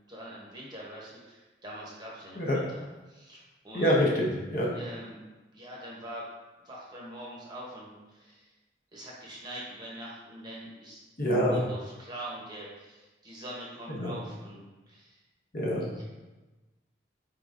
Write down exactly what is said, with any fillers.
zu einem Winterreifen damals gab's ja noch Ja. Winter. Ja, Und, richtig, ja. ähm, ja, dann war wacht man morgens auf und es hat geschneit über Nacht und dann ist die Ja. Luft klar und der die Sonne kommt Ja. auf und Ja.